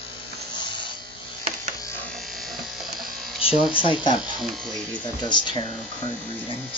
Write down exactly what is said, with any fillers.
She looks like that punk lady that does tarot card readings.